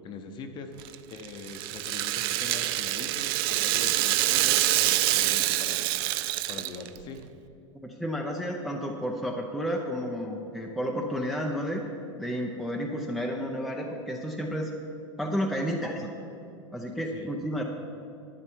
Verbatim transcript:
que necesites, eh, requerimientos que tengas que me dices para, para ayudarte, ¿sí? Muchísimas gracias tanto por su apertura como eh, por la oportunidad, ¿no? de, de poder incursionar en una nueva área, porque esto siempre es parte de lo que a mí me interesa. Así que sí. Muchísimas gracias.